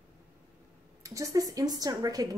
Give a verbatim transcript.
just this instant recognition